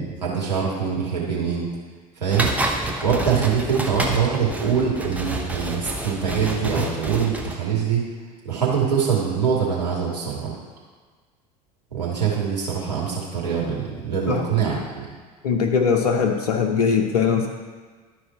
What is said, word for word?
محدش يعرف مين بيحب مين، فاهم؟ وابدا اخليك انت واحده واحده تقول الاستنتاجات دي او تقول التحاليل دي لحد ما توصل للنقطه اللي انا عايز اوصلها. وانا شايف ان دي الصراحه امثل طريقه لل- صح. للاقناع. انت كده صاحب صاحب جيد فعلا.